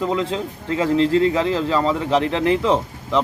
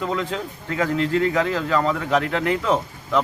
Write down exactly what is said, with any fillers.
বলেছে ঠিক আছে নিজেরই গাড়ি, আমাদের গাড়িটা নেই তো